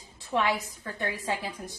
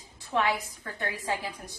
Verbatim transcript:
twice for thirty seconds and